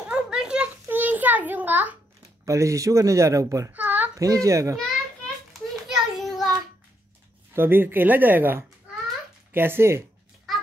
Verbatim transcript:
ऊपर से नीचे आ जाऊंगा। पहले शिशु करने जा रहा है ऊपर, हाँ, फिर नीचे आएगा। नीचे आ जाऊंगा। तो अभी अकेला जाएगा? हाँ। कैसे?